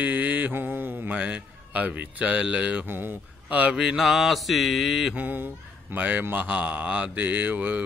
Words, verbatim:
हूँ मैं अविचल हूँ अविनाशी हूँ मैं महादेव